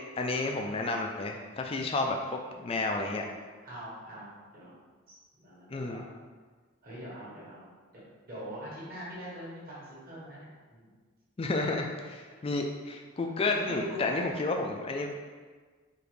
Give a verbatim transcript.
อันนี้ผมแนะนำเลยถ้าพี่ชอบแบบพวกแมวอะไรเงี้ยเอาเอาเดี๋ยวอืมเฮ้ยเดี๋ยวเอาเดี๋ยวเอาเดี๋ยวเดี๋ยวอาทิตย์หน้าพี่ได้จะมีตังค์ซื้อเพิ่มนะเนี่ยมี Google แต่อันนี้ผมคิดว่าผมไอ้นี่